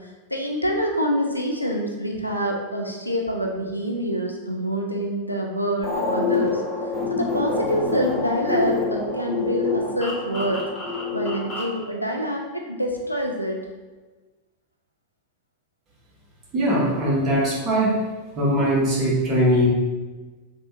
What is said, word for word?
The internal conversations we have uh, shape our behaviors uh, more than the word of others. So the positive self-dialogue uh, can build a self-worth, while negative dialogue it destroys it. Yeah, and that's why a mindset training